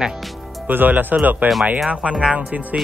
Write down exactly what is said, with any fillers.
Này, vừa rồi là sơ lược về máy khoan ngang xê en xê